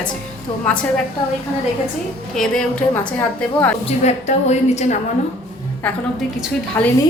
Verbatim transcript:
আছে। তো মাছের ব্যাগটা ওইখানে রেখেছি, খেয়ে দিয়ে উঠে মাছে হাত দেবো। আর সবজির ব্যাগটাও ওই নিচে নামানো, এখন অবধি কিছুই ঢালিনি।